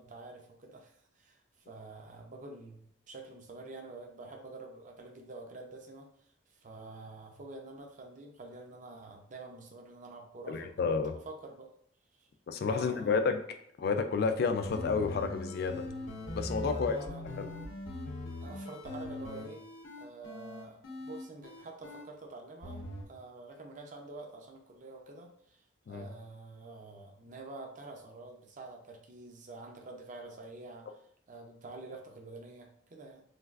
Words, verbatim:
انت عارف وكده. فباكل بشكل مستمر يعني، بحب اجرب الاكلات الجديده واكلات دسمه. ففوبيا ان انا اتخن دي مخليني ان انا دايما مستمر ان انا العب كوره، يعني فكنت انت بفكر بقى. بس ملاحظ ان اه هواياتك هواياتك كلها فيها نشاط قوي وحركه بزياده. بس موضوع كويس، اه موضوع لا، حلو. فرط حركه اللي هو ايه، آه بوكسنج حتى فكرت اتعلمها، آه لكن ما كانش عندي وقت عشان الكليه وكده. مم. آه ان هي بقى بتحرق سعرات، بتساعد على التركيز، عندك رد فعل سريع، آه بتعلي لياقتك البدنيه كده يعني.